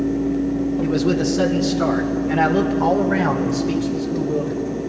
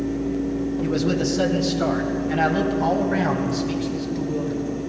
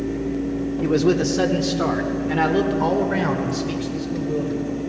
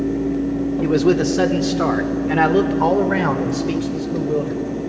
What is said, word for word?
It was with a sudden start, and I looked all around in speechless bewilderment.